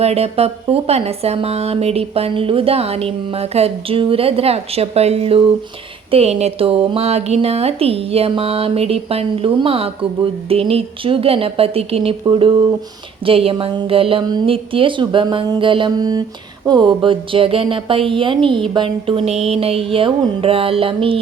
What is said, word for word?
వడపప్పు, పనస, మామిడి పండ్లు, దానిమ్మ, ఖర్జూర, ద్రాక్ష పళ్ళు, తేనెతో మాగిన తీయ మామిడి పండ్లు, మాకు బుద్ధినిచ్చు గణపతికి నిపుడు. జయమంగళం నిత్య శుభమంగళం. ఓ బొజ్జ గణపయ్య నీ బంటు నేనయ్య, ఉండ్రాళ్ళ మీ